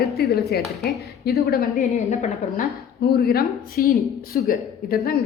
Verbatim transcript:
அடுத்து இதில் சேர்த்துருக்கேன். இது கூட வந்து இனி என்ன பண்ண போகிறோம்னா நூறு கிராம் சீனி சுகர் இதை தான்